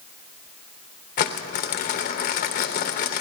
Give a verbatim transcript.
(no speech)